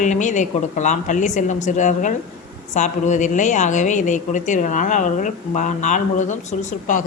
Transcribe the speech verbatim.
இதை கொடுக்கலாம். பள்ளி செல்லும் சிறுவர்கள் சாப்பிடுவதில்லை. ஆகவே இதை கொடுத்தீர்களானால் அவர்கள் நாள் முழுவதும் சுறுசுறுப்பாக